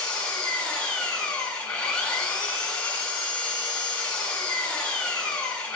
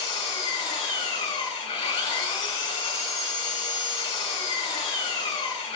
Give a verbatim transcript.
(no speech)